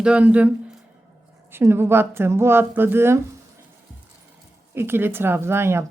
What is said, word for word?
Döndüm. Şimdi bu battığım, bu atladığım ikili trabzan yaptım.